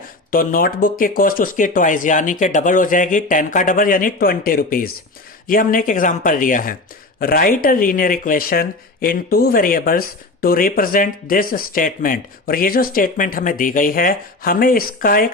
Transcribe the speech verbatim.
तो नोटबुक की कॉस्ट उसकी ट्वाइस यानी कि डबल हो जाएगी, टेन का डबल यानी ट्वेंटी रुपीज। ये हमने एक एग्जांपल लिया है। Right a linear equation in two variables to represent this statement. और ये जो स्टेटमेंट हमें दी गई है, हमें इसका एक